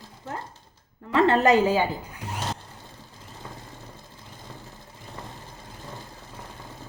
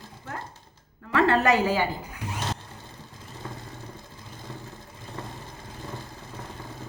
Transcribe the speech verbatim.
இப்போ நம்ம நல்லா இலையாடிக்கலாம்.